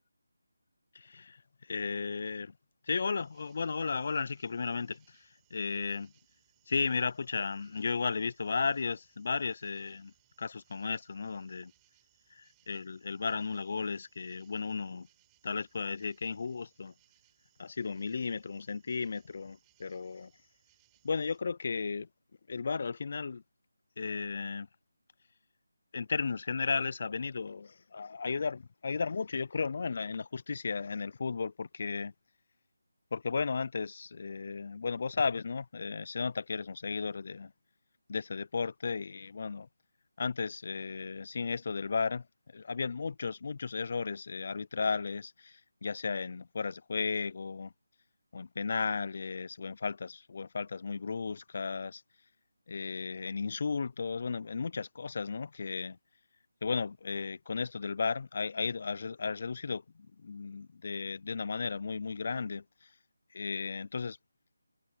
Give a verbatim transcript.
Eh, sí, hola, o- bueno, hola, hola Enrique, primeramente. Eh, sí, mira, pucha, yo igual he visto varios, varios eh, casos como estos, ¿no? Donde el, el V A R anula goles que, bueno, uno tal vez pueda decir que injusto, ha sido un milímetro, un centímetro, pero bueno, yo creo que el V A R al final, eh, en términos generales, ha venido a ayudar, a ayudar mucho, yo creo, ¿no? En la, en la justicia en el fútbol, porque Porque bueno, antes, eh, bueno, vos sabes, ¿no? Eh, se nota que eres un seguidor de, de este deporte y bueno, antes, eh, sin esto del V A R, eh, habían muchos, muchos errores eh, arbitrales, ya sea en fueras de juego, o en penales, o en faltas, o en faltas muy bruscas, eh, en insultos, bueno, en muchas cosas, ¿no? Que, que bueno, eh, con esto del V A R ha, ha ido, ha, re- ha reducido mm, de, de una manera muy, muy grande. Eh, entonces,